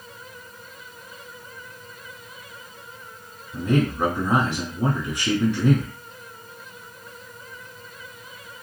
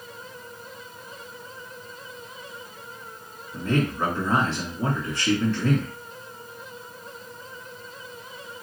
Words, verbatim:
The maid rubbed her eyes and wondered if she'd been dreaming.